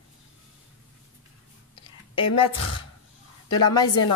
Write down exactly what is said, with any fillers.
et maître de la maïzena.